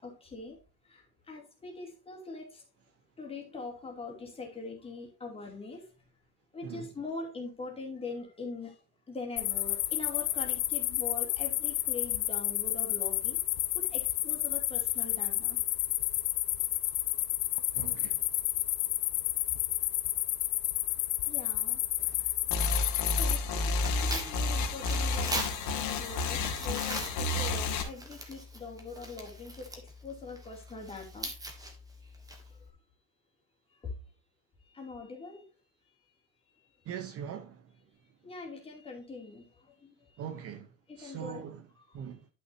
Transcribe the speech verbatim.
Okay, as we discussed, let's today talk about the security awareness, which is more important than in than ever. In our connected world, every click, download, or login could expose our personal data. Okay. Yeah, connectivity is more important than ever. As we discussed earlier, every click, download, or login could expose our personal data. I'm audible? Yes, you are. Yeah, we can continue. Okay. You can go ahead. So, hmm,